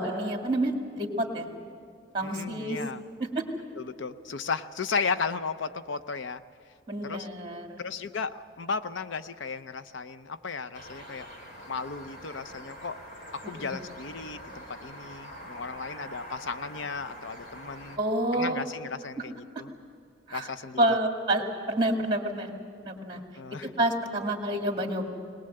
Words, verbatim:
Ini apa namanya, tripod ya? Mmm, Tangsis. iya. Betul betul. Susah susah ya kalau mau foto-foto ya. Terus Bener. terus juga Mbak pernah nggak sih kayak ngerasain, apa ya, rasanya kayak malu gitu rasanya, "Kok aku jalan Mhm. sendiri di tempat ini, yang orang lain ada pasangannya atau ada temen." Pernah nggak sih Oh. ngerasain kayak gitu? Rasa sendiri? Eee, pa pernah pernah pernah pernah pernah. Itu Heeh. pas pertama kali nyoba-nyob